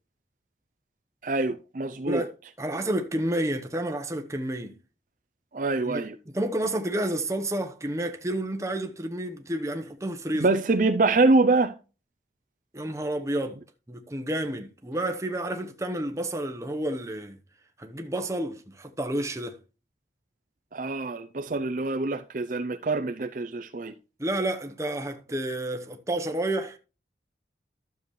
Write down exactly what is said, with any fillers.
ايوه لا، مظبوط. على حسب الكميه، انت تعمل على حسب الكميه. ايوه ايوه. انت ممكن اصلا تجهز الصلصه كميه كتير، واللي انت عايزه بترميه بت- يعني تحطها في الفريزر. بس بيبقى حلو بقى. يا نهار ابيض، بيكون جامد. وبقى في بقى، عارف انت تعمل البصل اللي هو اللي هتجيب بصل تحط على الوش ده. اه البصل اللي هو يقول لك زي المكرمل ده كده شويه. لا لا، انت هتقطعه شرايح